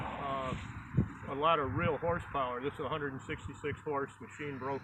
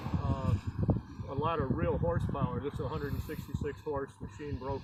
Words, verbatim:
uh, a lot of real horsepower. This is a one hundred sixty-six horse machine, broke